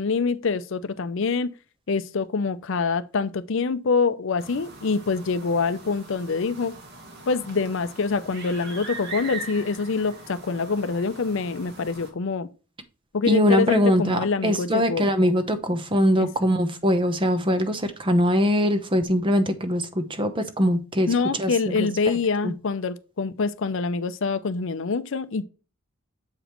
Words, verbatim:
límite, esto otro también, esto como cada tanto tiempo o así, y pues llegó al punto donde dijo, pues de más que, o sea, cuando el amigo tocó fondo, él sí, eso sí lo sacó en la conversación que me, me pareció como, porque es Y una interesante cómo el pregunta, amigo esto de que el llegó, amigo tocó fondo, es, ¿cómo fue? O sea, ¿fue algo cercano a él? ¿Fue simplemente que lo escuchó? Pues como que no, que él, escuchaste al él respecto. veía cuando, el- con- pues cuando el amigo estaba consumiendo mucho y